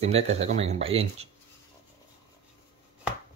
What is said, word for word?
Steam Deck sẽ có màn hình bảy inch.